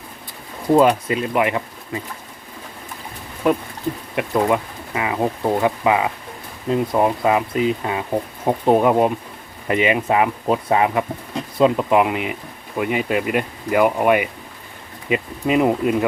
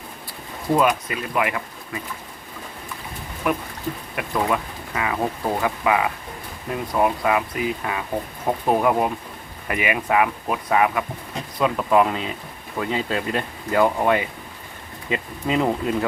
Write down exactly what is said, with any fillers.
คั่วเสร็จเรียบร้อยครับนี่ปึ๊บจักโตวะห้าหกโตครับปลาหนึ่งสองสามสี่ห้าหกหกโตครับผมขยงสามกดสามครับส่วนปลาตองนี่ตัวใหญ่เติบอยู่เด้เดี๋ยวเอาไว้เฮ็ดเมนูอื่นครับ